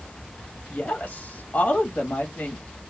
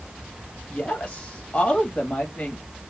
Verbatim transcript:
Yes, all of them, I think,